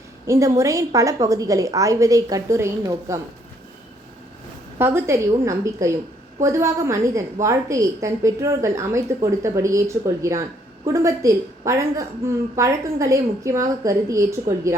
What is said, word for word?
இந்த முறையின் பல பகுதிகளை ஆய்வதே கட்டுரையின் நோக்கம். பகுத்தறிவும் நம்பிக்கையும். பொதுவாக மனிதன் வாழ்க்கையை தன் பெற்றோர்கள் அமைத்து கொடுத்தபடி ஏற்றுக்கொள்கிறான். குடும்பத்தில் பழங்க பழக்கங்களே முக்கியமாக கருதி ஏற்றுக்கொள்கிறான்.